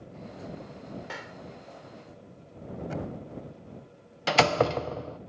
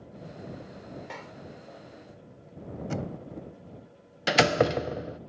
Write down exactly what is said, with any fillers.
(no speech)